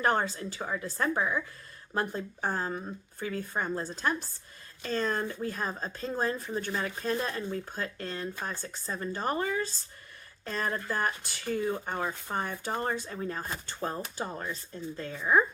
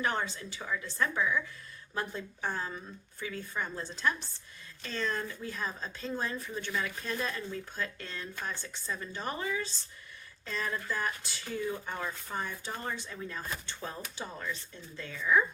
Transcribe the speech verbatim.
dollars into our December monthly um, freebie from Liz Attempts. And we have a penguin from the Dramatic Panda, and we put in five, six, seven dollars. Added that to our five dollars, and we now have twelve dollars in there.